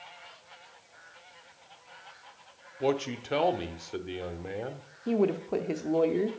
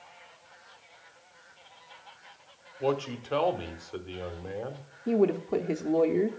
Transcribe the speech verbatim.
"What you tell me," said the young man. He would have put his lawyer